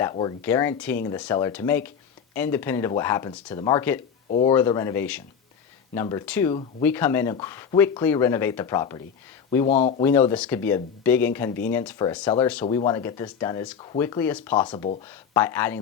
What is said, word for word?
that we're guaranteeing the seller to make, independent of what happens to the market or the renovation. Number two, we come in and quickly renovate the property. We won't, we know this could be a big inconvenience for a seller, so we want to get this done as quickly as possible by adding